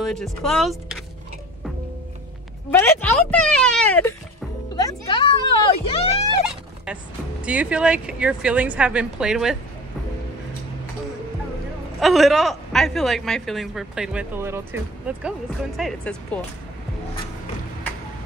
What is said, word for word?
Village is closed, but it's open! Let's go! Yay! Yes. Do you feel like your feelings have been played with? A little? I feel like my feelings were played with a little too. Let's go. Let's go inside. It says pool.